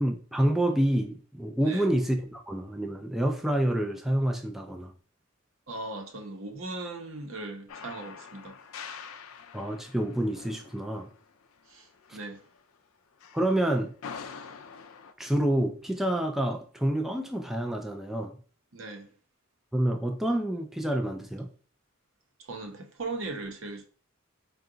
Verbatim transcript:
음 방법이 뭐 오븐이 네. 있으시다거나 아니면 에어프라이어를 사용하신다거나. 아 저는 오븐을 사용하고 있습니다. 아 집에 오븐이 있으시구나. 네. 그러면 주로 피자가 종류가 엄청 다양하잖아요. 네. 그러면 어떤 피자를 만드세요? 저는 페퍼로니를 제일